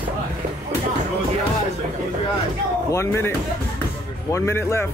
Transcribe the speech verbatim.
Close your eyes. Close your eyes. One minute. One minute left.